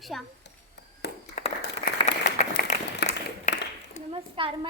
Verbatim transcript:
नमस्कार.